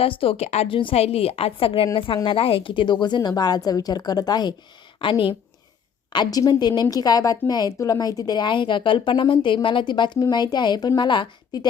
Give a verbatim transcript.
असतो की अर्जुन सायली आज सगळ्यांना सांगणार आहे की ते दोघं जण बाळाचा विचार करत आहे. आणि आजी म्हणते नेमकी काय बातमी आहे तुला माहिती तरी आहे का. कल्पना म्हणते मला ती बातमी माहिती आहे पण मला ती